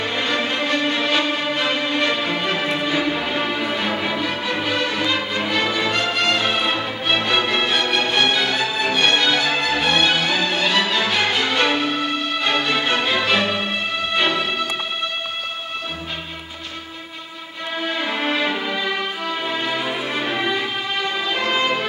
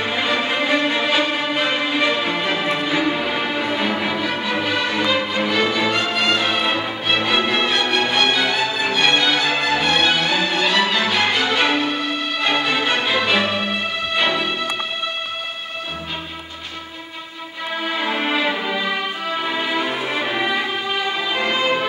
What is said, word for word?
(no speech)